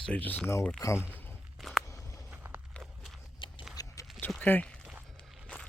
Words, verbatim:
They just know we're coming. It's okay.